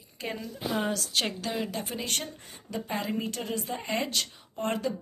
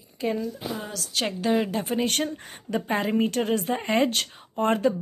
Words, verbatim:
You can uh, check the definition. The perimeter is the edge or the